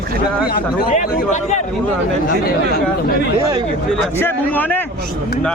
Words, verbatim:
अक्षय भूमोने